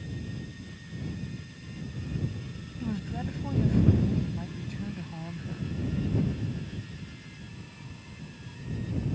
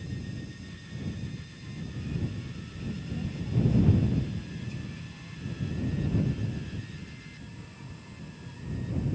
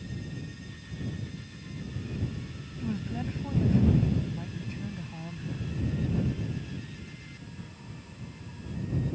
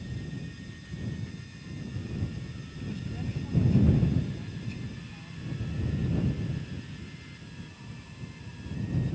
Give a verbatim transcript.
He was dreadfully afraid he might return to Hamburg.